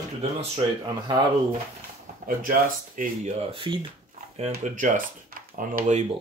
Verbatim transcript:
to demonstrate on how to adjust a uh, feed and adjust on a label.